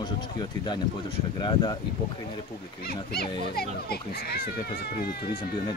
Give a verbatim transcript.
Može očekivati daljnja podrška grada i pokrajine Republike. Vi znate da je pokrajinski sekretar za privredu i turizam bio